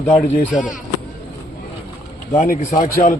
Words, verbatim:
దాడి చేశారు. దానికి సాక్ష్యాలు